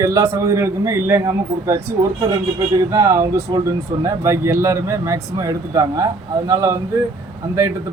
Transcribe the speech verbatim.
எல்லா சகோதரிகளுக்குமே இல்லைங்காமல் கொடுத்தாச்சு. ஒருத்தர் ரெண்டு பேருக்கு தான் அவங்க சோல்டுன்னு சொன்னேன். பாக்கி எல்லாருமே மேக்ஸிமம் எடுத்துட்டாங்க. அதனால வந்து அந்த ஐட்டத்தை